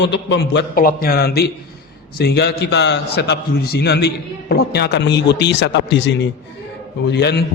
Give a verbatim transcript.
untuk membuat plotnya nanti, sehingga kita setup dulu di sini, nanti plotnya akan mengikuti setup di sini. Kemudian